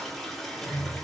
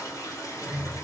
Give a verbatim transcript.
(no speech)